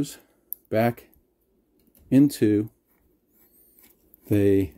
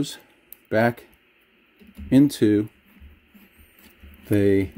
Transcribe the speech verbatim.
back into the